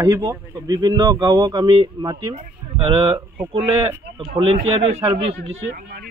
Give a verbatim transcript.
আহিব বিভিন্ন গাঁৱক আমি মাতিম আৰু সকলোৱে ভলেণ্টিয়াৰি সাৰ্ভিস দিছে।